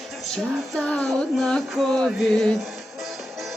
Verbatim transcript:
Дівчата однакові.